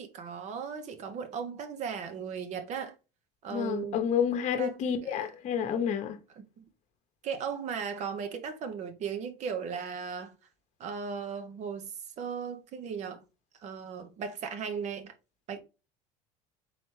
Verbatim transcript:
Chị có chị có một ông tác giả người Nhật á. Ờ, Ờm, ông ông ta Haruki ạ hay là ông nào ạ? cái ông mà có mấy cái tác phẩm nổi tiếng như kiểu là ờ, hồ sơ cái gì nhở. Ờ, Bạch Dạ Hành này, Bạch